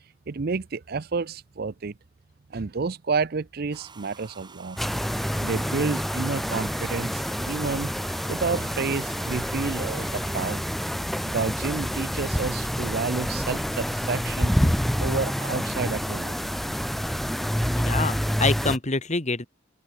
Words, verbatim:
It makes the efforts worth it, and those quiet victories matters a lot. They build inner confidence even without praise. We feel uh, powerful. The gym teaches us to value self-satisfaction over outside applause. Yeah, I completely get.